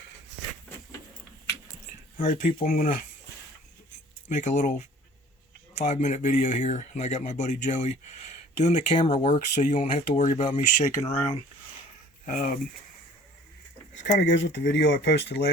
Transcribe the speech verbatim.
Alright people, I'm going to make a little five minute video here, and I got my buddy Joey doing the camera work, so you won't have to worry about me shaking around. Um, this kind of goes with the video I posted last